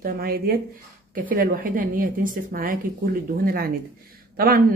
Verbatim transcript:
معايا ديت كفيله لوحدها ان هي تنسف معاكي كل الدهون العنيده. طبعا